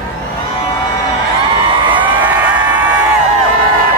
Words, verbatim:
(no speech)